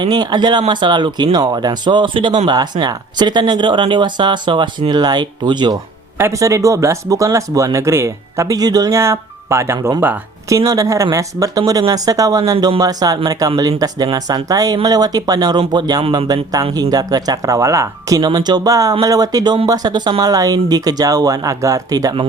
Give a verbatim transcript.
Ini adalah masa lalu Kino dan So sudah membahasnya. Cerita negeri orang dewasa So kasih nilai tujuh. Episode dua belas bukanlah sebuah negeri, tapi judulnya Padang Domba. Kino dan Hermes bertemu dengan sekawanan domba saat mereka melintas dengan santai melewati padang rumput yang membentang hingga ke cakrawala. Kino mencoba melewati domba satu sama lain di kejauhan agar tidak meng